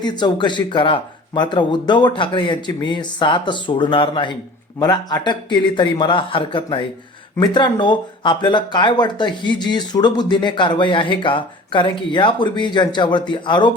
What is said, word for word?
ती चौकशी करा, मात्र उद्धव ठाकरे यांची मी साथ सोडणार नाही. मला अटक केली तरी मला हरकत नाही. मित्रांनो, आपल्याला काय वाटतं, ही जी सूडबुद्धीने कारवाई आहे का? कारण की यापूर्वी ज्यांच्यावरती आरोप